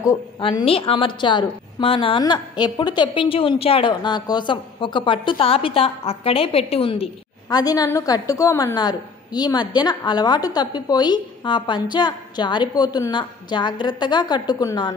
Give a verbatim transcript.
అన్నీ అమర్చారు. మా నాన్న ఎప్పుడు తెప్పించి ఉంచాడో నా కోసం ఒక పట్టు తాపిత అక్కడే పెట్టి ఉంది. అది నన్ను కట్టుకోమన్నారు. ఈ మధ్యన అలవాటు తప్పిపోయి ఆ పంచ జారిపోతున్నా జాగ్రత్తగా కట్టుకున్నాను.